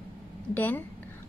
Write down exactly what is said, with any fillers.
then